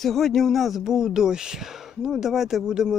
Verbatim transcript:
Сьогодні у нас був дощ. Ну, давайте будемо